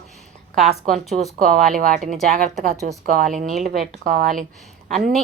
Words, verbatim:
కాసుకొని చూసుకోవాలి, వాటిని జాగ్రత్తగా చూసుకోవాలి, నీళ్లు పెట్టుకోవాలి, అన్నీ